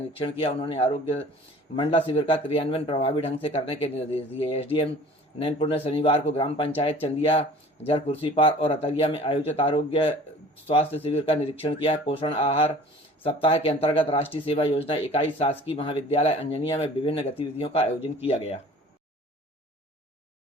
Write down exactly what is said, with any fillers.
निरीक्षण किया। उन्होंने आरोग्य मंडला शिविर का क्रियान्वयन प्रभावी ढंग से करने के निर्देश दिए। एसडीएम नैनपुर ने शनिवार को ग्राम पंचायत चंदिया, जर खुर्सीपार और अतरिया में आयोजित आरोग्य स्वास्थ्य शिविर का निरीक्षण किया। पोषण आहार सप्ताह के अंतर्गत राष्ट्रीय सेवा योजना इकाई शासकीय महाविद्यालय अंजनिया में विभिन्न गतिविधियों का आयोजन किया गया।